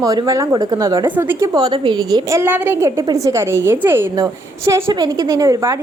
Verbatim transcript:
മോരും വെള്ളം കൊടുക്കുന്നതോടെ ശ്രുതിക്ക് ബോധം വീഴുകയും എല്ലാവരെയും കെട്ടിപ്പിടിച്ച് കരയുകയും ചെയ്യുന്നു. ശേഷം എനിക്ക് നിന്നെ ഒരുപാട്